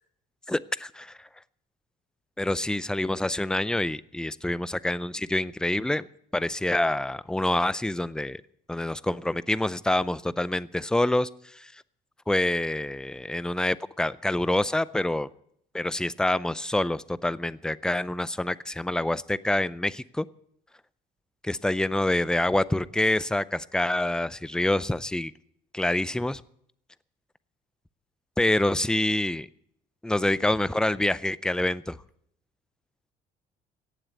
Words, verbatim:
Pero sí salimos hace un año y, y estuvimos acá en un sitio increíble. Parecía un oasis donde, donde nos comprometimos, estábamos totalmente solos. Fue en una época calurosa, pero, pero sí estábamos solos totalmente acá en una zona que se llama la Huasteca en México, que está lleno de, de agua turquesa, cascadas y ríos así clarísimos. Pero sí nos dedicamos mejor al viaje que al evento.